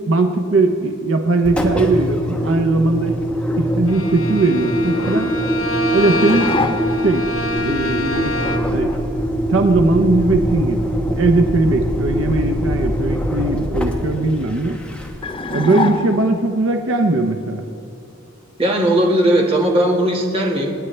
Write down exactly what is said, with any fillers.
mantık ve yapay zekaya veriyorsun. Aynı zamanda istediğin sesi veriyorsun falan. O da senin şey, e, tam zamanlı hizmetliğin gibi. Evde seni bekliyor, yemeğini falan yapıyor, ekmeğini konuşuyor, bilmem ne. Böyle bir şey bana çok uzak gelmiyor mesela. Yani olabilir evet ama ben bunu ister miyim?